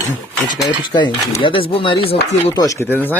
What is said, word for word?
Почекай, почекай. Я десь був нарізав ці луточки, ти не знаєш?